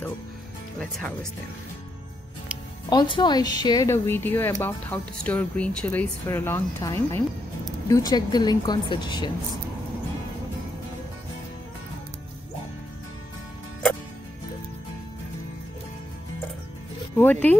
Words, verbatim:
So let's harvest them. Also, I shared a video about how to store green chilies for a long time. Do check the link on suggestions. What is